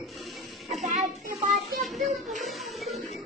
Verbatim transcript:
About the